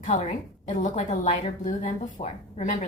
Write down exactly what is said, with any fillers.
coloring. It'll look like a lighter blue than before. Remember,